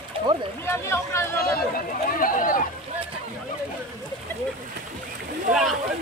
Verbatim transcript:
छोड़ दे